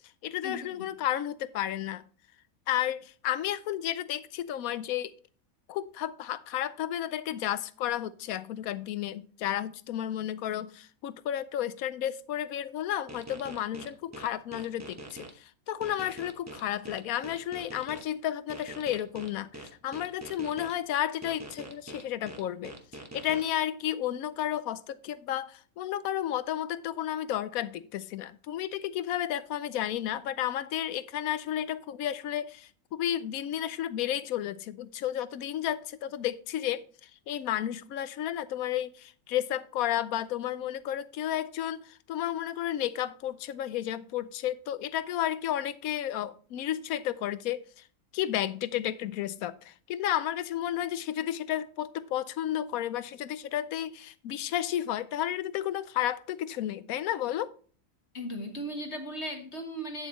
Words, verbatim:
এটা তো আসলে কোনো কারণ হতে পারে না। আর আমি এখন যেটা দেখছি তোমার যে খুব ভাব ভা- খারাপভাবে তাদেরকে জাজ করা হচ্ছে এখনকার দিনে, যারা হচ্ছে তোমার মনে করো হুট করে একটা ওয়েস্টার্ন ড্রেস পরে বের হলাম, হয়তো বা মানুষজন খুব খারাপ নজরে দেখছে, তখন আমার আসলে খুব খারাপ লাগে। আমি আসলে আমার চিন্তা ভাবনাটা আসলে এরকম না। আমার কাছে মনে হয় যার যেটা ইচ্ছে করে সে সেটা করবে। এটা নিয়ে আর কি অন্য কারো হস্তক্ষেপ বা অন্য কারো মতামতের তো কোনো আমি দরকার দেখতেছি না। তুমি এটাকে কিভাবে দেখো আমি জানি না, বাট আমাদের এখানে আসলে এটা খুবই আসলে খুবই দিন দিন আসলে বেড়েই চলেছে, বুঝছো? যত দিন যাচ্ছে তত দেখছি যে এই মানুষগুলো আসলে না তোমার এই ড্রেস আপ করা বা তোমার মনে করো কেউ একজন তোমার মনে করো মেকআপ পরছে বা হেজাব পরছে, তো এটাকেও আর কি অনেকে আহ, নিরুৎসাহিত করে যে কি ব্যাকডেটেড একটা ড্রেস আপ। কিন্তু আমার কাছে মনে হয় যে সে যদি সেটা পরতে পছন্দ করে বা সে যদি সেটাতে বিশ্বাসী হয়, তাহলে এটাতে কোনো খারাপ তো কিছু নেই, তাই না বলো? একদমই, তুমি যেটা বললে একদম মানে